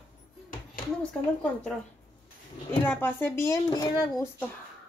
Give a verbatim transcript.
Ando buscando el control. Y la pasé bien, bien a gusto.